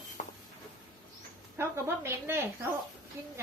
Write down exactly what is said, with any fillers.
เขาก็บ่เหม็นเลยเขากิน